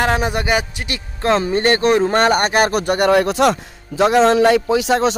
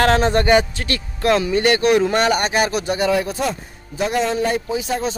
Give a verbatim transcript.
साराना जग्गा चिटिक्क मिलेको रुमाल आकारको जग्गा रहेको छ। जग्गा धनीलाई पैसाको